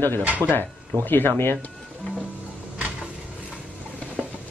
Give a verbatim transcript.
再给它铺在容器上面。